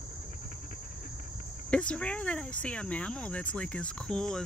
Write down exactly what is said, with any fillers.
It's rare that I see a mammal that's like as cool as